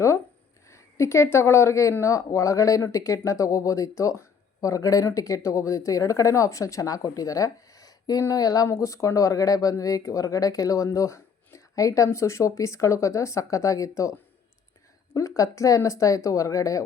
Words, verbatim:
Ticket ತೊಗೊಳ್ಳೋರಿಗೆ ಇನ್ನು ಒಳಗಡೆನೂ ಟಿಕೆಟ್ನ ತೊಗೋಬೋದಿತ್ತು, ಹೊರಗಡೆನೂ ticket ತೊಗೋಬೋದಿತ್ತು. ಎರಡು ಕಡೆನೂ ಆಪ್ಷನ್ ಚೆನ್ನಾಗಿ ಕೊಟ್ಟಿದ್ದಾರೆ. ಇನ್ನು ಎಲ್ಲ ಮುಗಿಸ್ಕೊಂಡು ಹೊರಗಡೆ ಬಂದ್ವಿ. ಹೊರಗಡೆ ಕೆಲವೊಂದು ಐಟಮ್ಸು ಶೋ ಪೀಸ್ಗಳು ಕದ ಸಖತ್ತಾಗಿತ್ತು. ಫುಲ್ ಕತ್ಲೆ ಅನ್ನಿಸ್ತಾ ಇತ್ತು ಹೊರಗಡೆ.